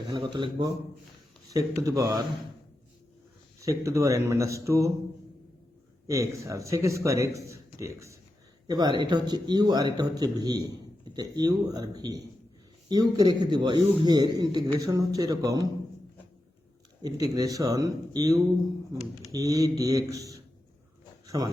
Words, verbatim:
এখানে কত লিখব sec to the power sec to the power n minus two x R sec square x dx। এবার এটা হচ্ছে u আর এটা হচ্ছে v, এটা u আর v। u কে রেখে দিব, u v এর ইন্টিগ্রেশন হচ্ছে এরকম, ইন্টিগ্রেশন u v dx সমান